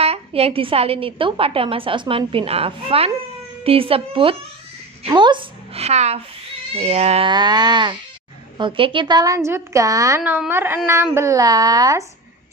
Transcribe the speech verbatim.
yang disalin itu pada masa Utsman bin Affan disebut mushaf ya. Oke, kita lanjutkan nomor enam belas.